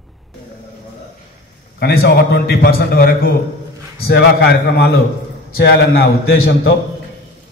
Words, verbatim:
కనీసం ఒక twenty percent వరకు సేవా కార్యక్రమాలు చేయాలన్న ఉద్దేశంతో